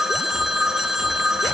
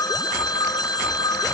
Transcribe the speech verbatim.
(no speech)